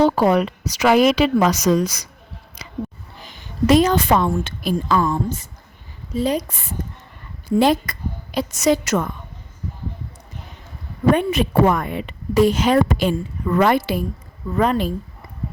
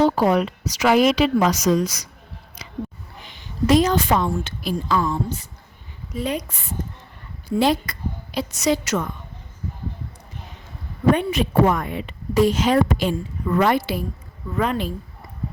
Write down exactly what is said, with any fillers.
so-called striated muscles. They are found in arms, legs, neck, et cetera. When required, they help in writing, running,